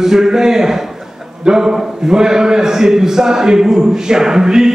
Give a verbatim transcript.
Monsieur le maire, donc je voudrais remercier tout ça et vous, cher public.